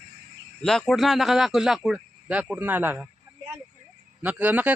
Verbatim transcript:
लाकूड नाही लागा लाकूड लाकूड लाकूड नाही लागा नका नका